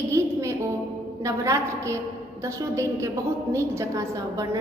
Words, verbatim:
गीत में ओ नवरात्र के दसों दिन के बहुत नीक जकाँ सँ वर्णन